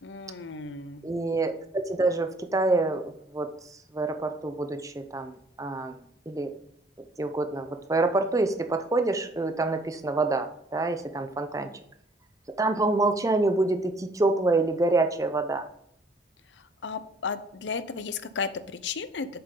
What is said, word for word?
М. И, кстати, даже в Китае, вот в аэропорту, будучи там, а, или где угодно, вот в аэропорту, если подходишь, э, там написано "вода", да, если там фонтанчик, то там по умолчанию будет идти тёплая или горячая вода. А а для этого есть какая-то причина? Это